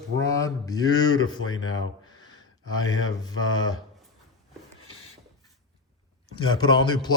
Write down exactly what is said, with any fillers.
run beautifully now. I have uh, yeah, I put all new plugs.